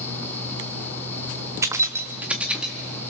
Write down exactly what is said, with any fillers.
(no speech)